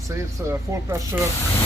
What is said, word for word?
So it's uh, full pressure.